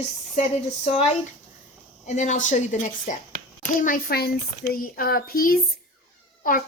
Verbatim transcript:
set it aside, and then I'll show you the next step. Okay, my friends, the uh, peas are